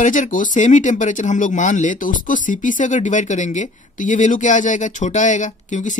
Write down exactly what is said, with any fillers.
temperature को same ही temperature हम लोग मान ले तो उसको सीपी से अगर डिवाइड करेंगे तो ये वैल्यू क्या आ जाएगा, छोटा आएगा, क्योंकि